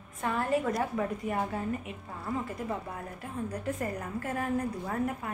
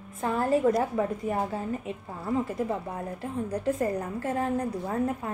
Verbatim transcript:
සාලේ ගොඩක් බඩු තියාගන්න එපා. මොකද බබාලට හොඳට සෙල්ලම් කරන්න, දුවන්න,